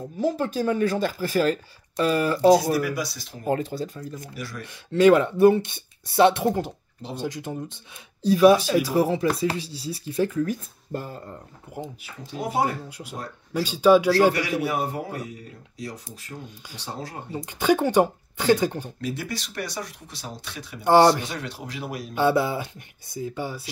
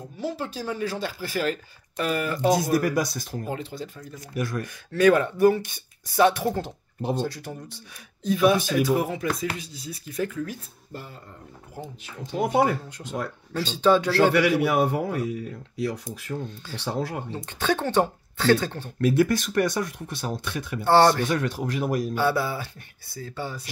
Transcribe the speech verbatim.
Mon Pokémon légendaire préféré. Euh, dix D B de base, c'est strong. Or les trois elfes, évidemment. Bien joué. Mais voilà, donc ça, trop content. Bravo. Ça, tu t'en doutes. Il va plus, être il remplacé juste ici, ce qui fait que le huit, bah, euh, on pourra en discuter. On pourra en parler. Sur ça. Ouais. Même je, si t'as déjà j'enverrai les miens avant voilà. et, et en fonction, on s'arrangera. Mais... Donc très content. Très mais, très content. Mais D P sous P S A, je trouve que ça rend très très bien. Ah, c'est mais... pour ça que je vais être obligé d'envoyer. Mais... Ah bah, c'est pas...